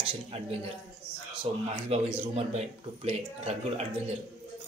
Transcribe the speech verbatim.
action adventure. So Mahesh Babu is rumored by to play rugged adventure